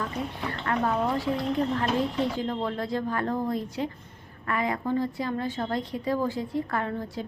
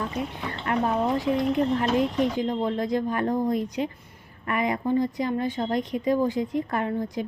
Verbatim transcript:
বাবাকে, আর বাবাও সেদিনকে ভালোই খেয়েছিল, বললো যে ভালো হয়েছে। আর এখন হচ্ছে আমরা সবাই খেতে বসেছি, কারণ হচ্ছে